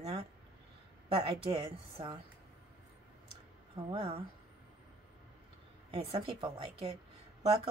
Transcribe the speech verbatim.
that, but I did, so, oh well. I mean, some people like it. Luckily,